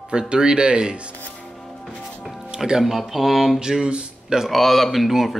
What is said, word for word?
for three days. I got my palm juice. That's all I've been doing for